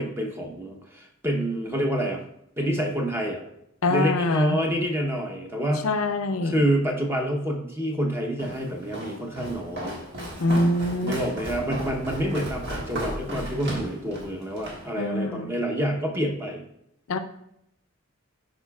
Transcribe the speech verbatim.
เป็นของเป็นเขาเรียกว่าอะไรอ่ะเป็นนิสัยคนไทยอ่ะเล็กๆน้อยๆนิดๆหน่อยๆแต่ว่าคือปัจจุบันแล้วคนที่คนไทยที่จะให้แบบนี้มีค่อนข้างน้อยไม่บอกเลยครับมันมันมันไม่เหมือนตามต่างจังหวัดด้วยความที่ว่าอยู่ในตัวเมืองแล้วอะอะไรอะไรบางหลายอย่างก็เปลี่ยนไป